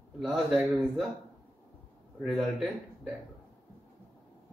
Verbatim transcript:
Last diagram is the resultant diagram.